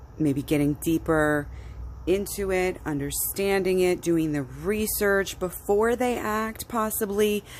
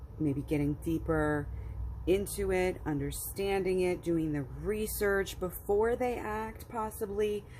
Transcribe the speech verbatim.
maybe getting deeper into it, understanding it, doing the research before they act, possibly